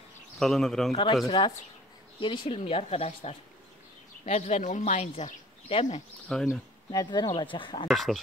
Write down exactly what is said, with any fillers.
Dalını kıran dikkat et. Kara kiraz gelişilmiyor arkadaşlar. Merdiven olmayınca. Değil mi? Aynen. Merdiven olacak. Arkadaşlar